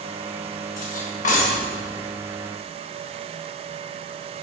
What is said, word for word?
(no speech)